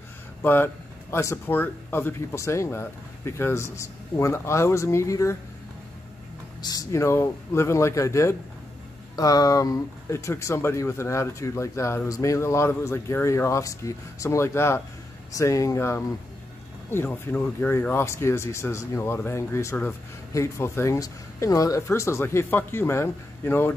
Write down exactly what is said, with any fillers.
But I support other people saying that, because when I was a meat eater, you know, living like I did, um, it took somebody with an attitude like that. It was mainly, a lot of it was like Gary Yourofsky, someone like that, saying, um, you know, if you know who Gary Yourofsky is, he says, you know, a lot of angry, sort of hateful things. You know, at first I was like, hey, fuck you, man. You know,